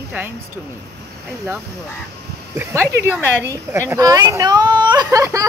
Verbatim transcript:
times to me. I love her. Why did you marry and go? I know.